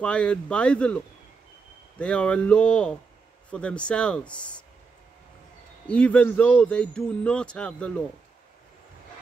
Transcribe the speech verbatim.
inspired by the law. They are a law for themselves, even though they do not have the law.